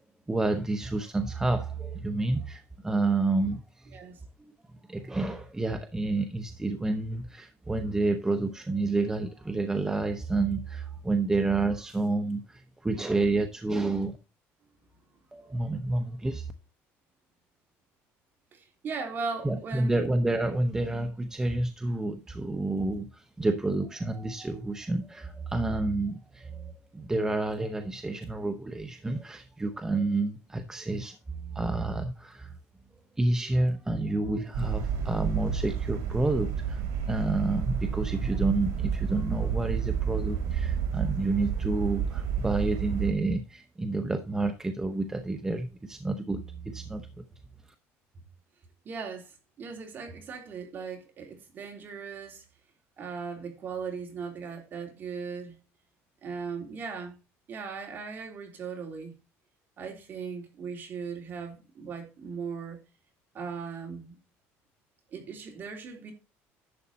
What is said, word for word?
what this substance have. You mean? Um, ec- yeah. i- Instead, when when the production is legal legalized and when there are some criteria to moment moment please. Yeah, well, Yeah, when there when when there are when there are criteria to to the production and distribution, and there are a legalization or regulation, you can access uh, easier and you will have a more secure product. Uh, because if you don't if you don't know what is the product and you need to buy it in the in the black market or with a dealer, it's not good. It's not good. yes, yes, exactly, exactly. Like it's dangerous. Uh, the quality is not that that good. Um, yeah, yeah, I, I agree totally. I think we should have like more. Um, it, it should, there should be